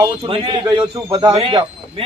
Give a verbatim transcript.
આવું છું, નીકળી ગયો છું, બધા આવી જાઓ.